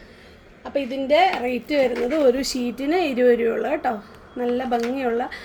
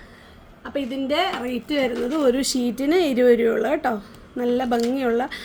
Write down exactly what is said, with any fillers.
അപ്പോൾ ഇതിൻ്റെ റേറ്റ് വരുന്നത് ഒരു ഷീറ്റിന് ഇരുപത് രൂപയുള്ളൂ കേട്ടോ. നല്ല ഭംഗിയുള്ള